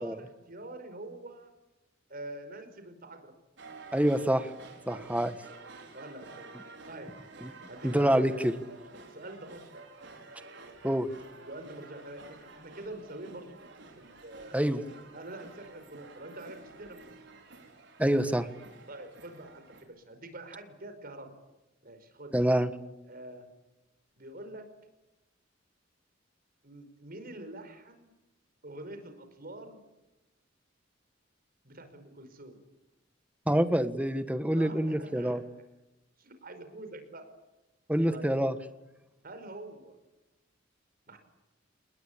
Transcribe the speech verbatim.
آه. اختياري هو آه نانسي بنت عجرم. ايوه صح. صح عايش. ولا عليك. طيب هديك الدور عليك سؤال. كده. السؤال ده بص، قول. السؤال ده مرجع احنا كده مساويين برضه في ال- ايوه. انا لا همسكها الفروق لو انت عرفت دي انا بكسب. ايوه صح. طيب خد بقى عندك يا باشا، هديك بقى حاجه كده كهرباء. ماشي خد. تمام. آه بيقول لك م- مين اللي لحن اغنيه الاطلال بتاعت ام كلثوم؟ عارفها ازاي دي؟ طب قول لي قول اه لي اختيارات. عايز افوزك بقى. قول لي طيب اختيارات. هل هو